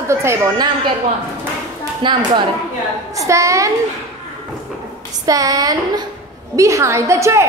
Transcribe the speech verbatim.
the table. Nam get one. Nam got it. Stand. Stand behind the chair.